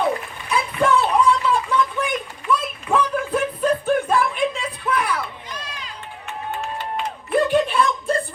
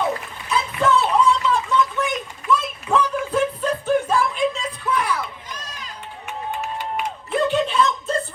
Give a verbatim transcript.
And so all my lovely white brothers and sisters out in this crowd, you can help this